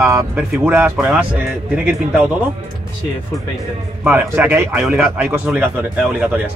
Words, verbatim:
A ver figuras, porque además eh, tiene que ir pintado todo. Sí, full painted. Vale, o sea que hay, hay, obliga hay cosas obligatorias.